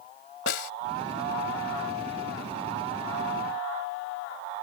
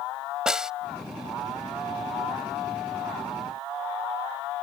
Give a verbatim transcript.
(no speech)